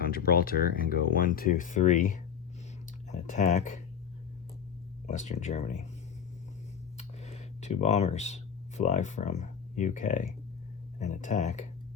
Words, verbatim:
on Gibraltar and go one, two, three and attack Western Germany. Two bombers fly from U K and attack